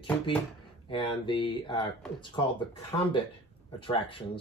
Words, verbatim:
Kewpie, and the uh, it's called the Combit Attractions.